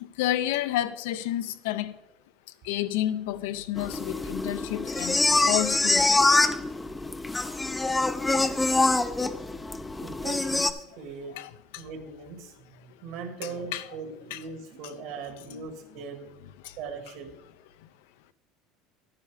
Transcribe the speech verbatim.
Career help sessions connect aging professionals with internships and opportunities. This creates win-wins. Mental is useful and use in direction.